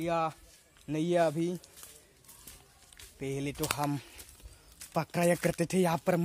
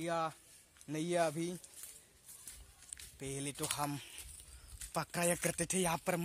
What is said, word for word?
या नैया अभी पहले तो हम पकाया करते थे यहाँ पर।